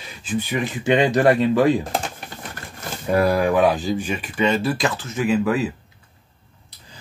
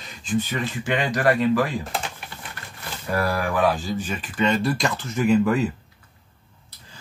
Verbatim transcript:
Je me suis récupéré de la Game Boy. Euh, voilà, j'ai récupéré deux cartouches de Game Boy.